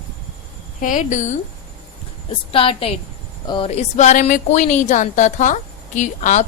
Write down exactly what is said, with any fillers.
had started, और इस बारे में कोई नहीं जानता था कि आप